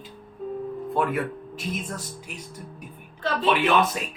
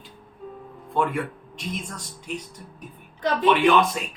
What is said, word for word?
for your Jesus tasted defeat for your sake.